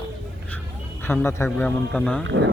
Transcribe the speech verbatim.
ঠান্ডা থাকবে এমনটা না।